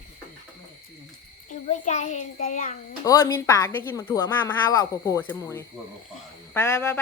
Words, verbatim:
ไม่ใจเห็นแต่หลังโอ้ยมินปากได้กินหมักถั่วมามาห้าว่าเอาโผล่ๆเสมูนี่ไปไปไป